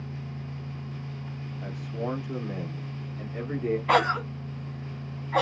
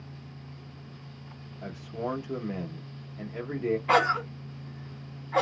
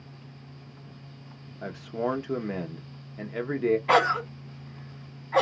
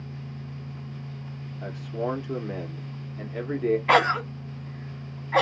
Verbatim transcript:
I've sworn to amend, and every day